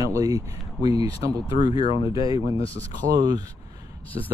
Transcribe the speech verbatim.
We stumbled through here on a day when this is closed. This is